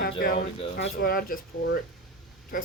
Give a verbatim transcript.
I feel that's what I just pour it.